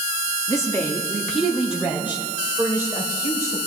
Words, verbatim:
This bay, repeatedly dredged, furnished a huge supply